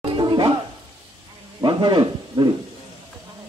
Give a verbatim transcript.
Once again, ready.